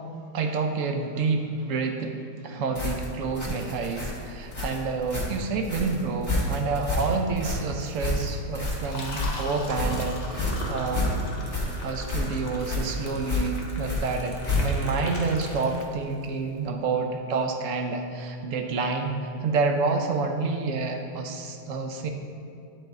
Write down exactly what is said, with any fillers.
I took a deep breath, or think, close my eyes, and uh, you said, "Well, bro," and uh, all this uh, stress uh, from work and uh, uh, studios slowly uh, faded. My mind uh, stopped thinking about task and deadline. There was only a, a, s- a